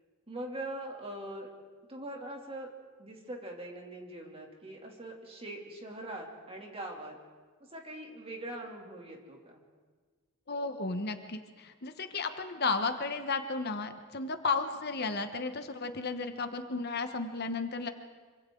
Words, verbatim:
मग अ, तुम्हाला असं दिसतं का दैनंदिन जीवनात, की असं शे शहरात आणि गावात असा काही वेगळा अनुभव येतो का? हो, हो. नक्कीच. जसं की आपण गावाकडे जातो ना, समजा पाऊस जरी आला, तर तो सुरुवातीला जर का आपण उन्हाळा संपल्यानंतर